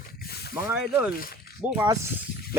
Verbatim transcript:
Mga idol, bukas